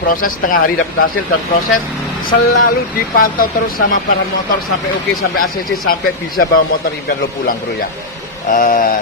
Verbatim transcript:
Proses setengah hari dapat hasil, dan proses selalu dipantau terus sama para motor sampai oke, sampai A C C, sampai bisa bawa motor impian lo pulang bro ya. Uh,